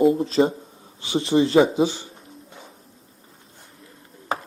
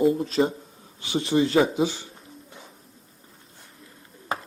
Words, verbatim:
oldukça sıçrayacaktır.